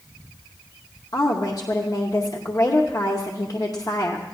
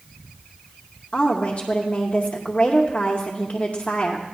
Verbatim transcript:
all of which would have made this a greater prize than he could desire.